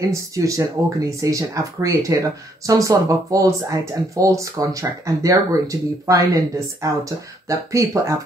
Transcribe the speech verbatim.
institution, organization have created some sort of a false act and false contract, and they're going to be finding this out, that people have